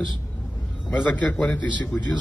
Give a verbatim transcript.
Mas daqui a quarenta e cinco dias